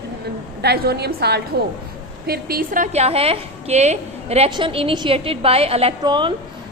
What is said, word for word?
Diazonium salt हो। फिर तीसरा क्या है कि रिएक्शन इनिशिएटेड बाय इलेक्ट्रॉन